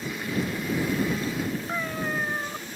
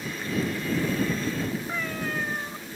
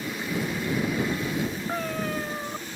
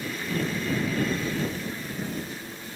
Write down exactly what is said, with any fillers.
(no speech)